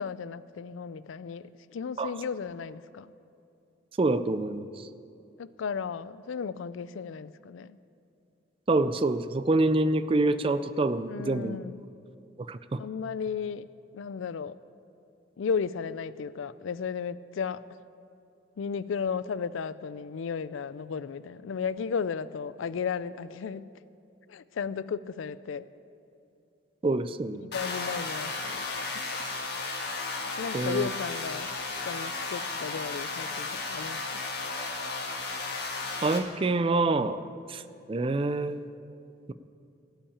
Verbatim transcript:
タじゃなくて日本みたいに基本水餃子じゃないですか。そうだと思います。だからそういうのも関係してるんじゃないですかね。多分そうです。そこにニンニク入れちゃうと多分全部わかる。あんまりなんだろう、料理されないというかで、それでめっちゃニンニクの食べた後に匂いが残るみたいな。でも焼き餃子だと揚げられ揚げられてちゃんとクックされて、そうですよね。いい感じだよね。なんかりょうさんが作った料理最近ありますか？最近は、え